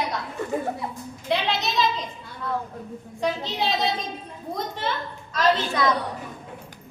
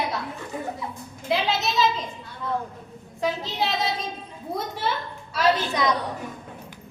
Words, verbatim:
डर लगेगा के समझी जाएगा कि भूत આવી જાવ